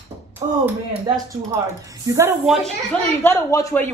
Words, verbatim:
Oh man, that's too hard. You gotta watch. You gotta, you gotta watch where you